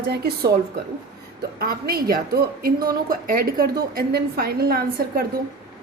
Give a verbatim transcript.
जाके सॉल्व करो, तो आपने या तो इन दोनों को ऐड कर दो एंड देन फाइनल आंसर कर दो,